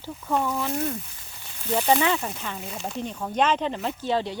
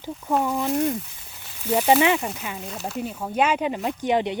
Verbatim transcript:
ทุกคนเดี๋ยวตะหน้าข้างๆนี่แหละบัดทีนี้ของย่าท่านน่ะมาเกี่ยวเดี๋ยว